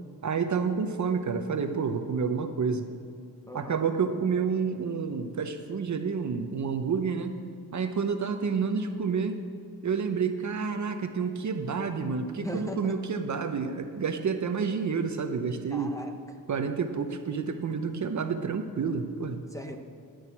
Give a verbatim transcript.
Aí tava com fome, cara. Falei, pô, vou comer alguma coisa. Acabou que eu comi um, um fast food ali, um, um hambúrguer, né? Aí quando eu tava terminando de comer, eu lembrei, caraca, tem um kebab, mano. Por que que eu não comi o kebab? Gastei até mais dinheiro, sabe? Eu gastei Caraca. quarenta e poucos, podia ter comido o kebab tranquilo. Pô, Sério.